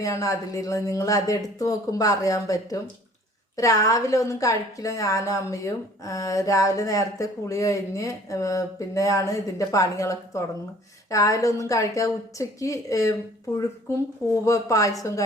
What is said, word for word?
ാണ് അതിലുള്ളത്. നിങ്ങൾ അത് എടുത്തു നോക്കുമ്പോൾ അറിയാൻ പറ്റും. രാവിലെ ഒന്നും കഴിക്കില്ല ഞാനും അമ്മയും. രാവിലെ നേരത്തെ കുളി കഴിഞ്ഞ് പിന്നെയാണ് ഇതിൻ്റെ പണികളൊക്കെ തുടങ്ങുന്നത്. രാവിലെ ഒന്നും കഴിക്കാതെ ഉച്ചയ്ക്ക് പുഴുക്കും കൂവ പായസവും